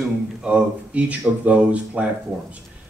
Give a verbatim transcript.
of each of those platforms.